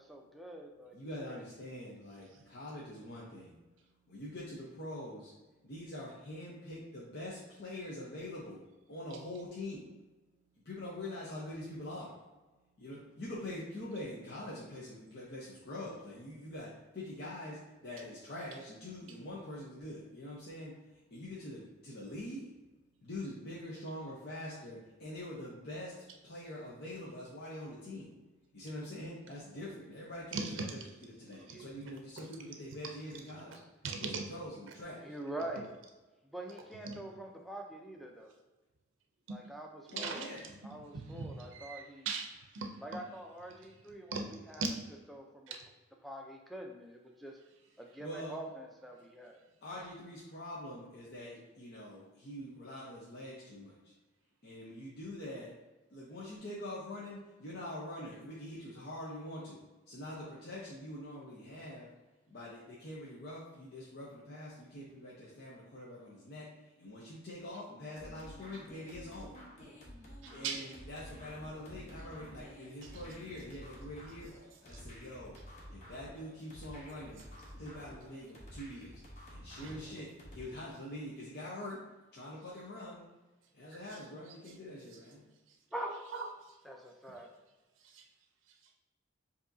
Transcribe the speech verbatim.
so good. Like, you gotta understand, like, college is one thing. When you get to the pros, these are handpicked, the best players available on a whole team. People don't realize how good these people are. You know, you can play, you can play in college and play some, play, play some scrubs. Like you, you got fifty guys that is trash, and two, and one person's good. You know what I'm saying? And you get to the to the league, dudes is bigger, stronger, faster, and they were the best player available. That's why they're on the team. You see what I'm saying? That's different. Everybody can't get it today. So you know, some people get their best years in college. You're right, but he can't throw from the pocket either, though. Like I was fooled. I was fooled. I thought he, like I thought R G three when we had him to throw from the pocket, he couldn't. It was just a gimmick well, offense that we had. R G three's problem is that you know he relied on his legs too much, and when you do that, look, once you take off running, you're not a runner. We can hit you as hard as you want to. So now the protection you would normally have. But they can't really rough you. This rough in the pass, you can't put back that stamina, the quarterback on his neck. And once you take off and pass that line of scrimmage, it is home. And that's what got him out of the league. I remember, like in his first year, he had a great year. I said, yo, if that dude keeps on running, he'll be out of the league for two years. And sure as shit, he was out of the league because he got hurt trying to fucking run. That's what happens, bro. You can't do that shit, man. That's a fact.